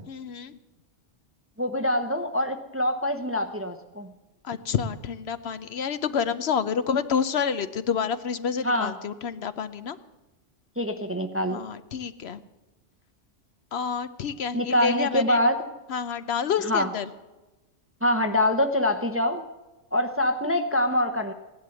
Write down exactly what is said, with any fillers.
हम्म। वो भी डाल दो और क्लॉकवाइज मिलाती रहो इसको। अच्छा, ठंडा पानी यार, ये तो गर्म सा हो गया, रुको मैं दूसरा ले लेती हूँ, दोबारा फ्रिज में से निकालती हाँ हूँ ठंडा पानी ना। ठीक है ठीक है, निकालो। हाँ ठीक है। आ ठीक है, ये ले निकालने लिया के मैंने। बाद हाँ हाँ, डाल दो इसके हाँ अंदर। हाँ हाँ डाल दो, चलाती जाओ। और साथ में ना एक काम और करना।